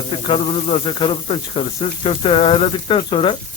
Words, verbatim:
Artık kalıbınız varsa kalıptan çıkarırsınız. Köfte ayarladıktan sonra